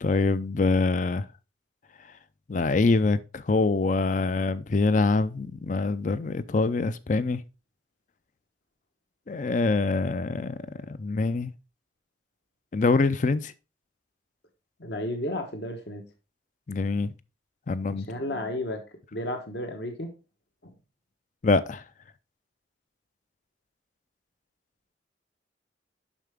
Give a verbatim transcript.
طيب آه، لعيبك هو بيلعب مصدر إيطالي أسباني؟ آه، ألماني؟ الدوري الفرنسي؟ لعيب بيلعب في الدوري الفرنسي. جميل. ماشي، قربت. هل لعيبك بيلعب في الدوري الأمريكي؟ لا.